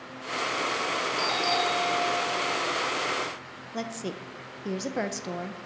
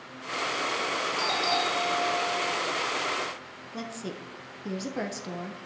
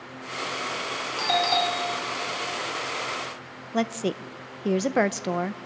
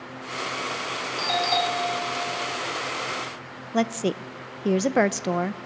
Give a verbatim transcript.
Let's see. Here's a bird store.